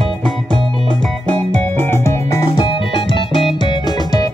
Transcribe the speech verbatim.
(no speech)